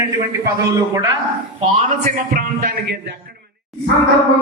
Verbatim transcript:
పదవులు కూడా కోనసీమ ప్రాంతానికి దక్కడం